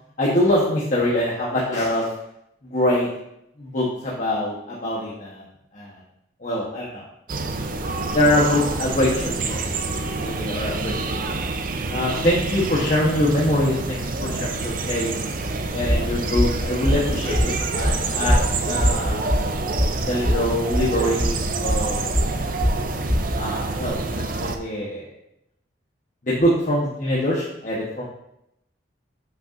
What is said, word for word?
I do love mystery. I have like a lot of great books about about it, and, and well, I don't know. There are books, a great choice for me. They are a great choice. Uh, thank you for sharing your memories. Thank you for sharing your takes and your books. I really appreciate it. At uh, the little library of uh, well, let's call the the book from teenagers and from